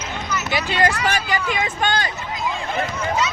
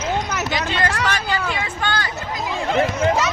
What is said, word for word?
Oh my God. Get to your spot, get to your spot.